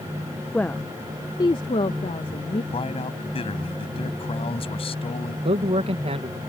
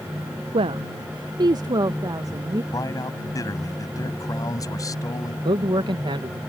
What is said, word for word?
Well, these twelve thousand... We cried out bitterly that their crowns were stolen. Go to work and handle them.